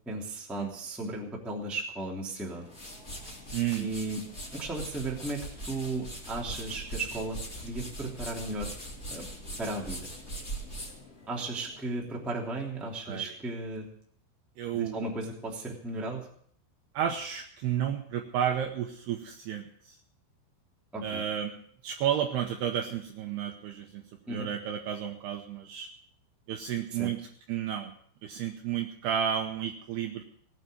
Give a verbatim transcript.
pensado sobre o papel da escola na sociedade. Hum, E eu gostava de saber como é que tu achas que a escola te podia preparar melhor eh, para a vida. Achas que prepara bem? Achas ok. que existe Eu alguma coisa que pode ser melhorado? acho que não prepara o suficiente. Ok. Ah, de escola, pronto, até o décimo segundo, né? Depois do ensino superior, é Uhum. cada caso é um caso, mas eu sinto Certo. muito que não. Eu sinto muito que há um equilíbrio.